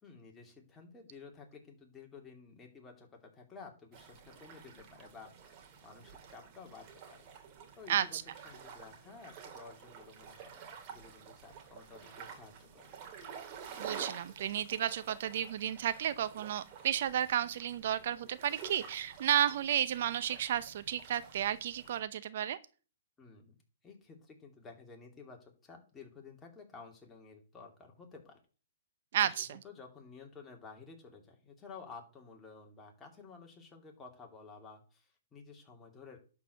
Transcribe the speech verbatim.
হুম, নিজের সিদ্ধান্তে দৃঢ় থাকলে কিন্তু দীর্ঘদিন নেতিবাচকতা থাকলে আত্মবিশ্বাসটা কমে যেতে পারে বা মানসিক চাপটাও বাড়তে পারে। তো আচ্ছা। ইতিবাচক সংযোগ রাখা আর ছোট অর্জনগুলো মনে রাখা এগুলো কিন্তু চাপ কমাতে অনেকটাই সাহায্য করে। বুঝলাম। তো এই নেতিবাচকতা দীর্ঘদিন থাকলে কখনো পেশাদার কাউন্সেলিং দরকার হতে পারে কি? না হলে এই যে মানসিক স্বাস্থ্য ঠিক রাখতে আর কি, কি করা যেতে পারে? হুম, এই ক্ষেত্রে কিন্তু দেখা যায় নেতিবাচক চাপ দীর্ঘদিন থাকলে কাউন্সেলিং এর দরকার হতে পারে। আচ্ছা। বিশেষত যখন নিয়ন্ত্রণের বাহিরে চলে যায়। এছাড়াও আত্মমূল্যায়ন বা কাছের মানুষের সঙ্গে কথা বলা বা নিজের সময় ধরে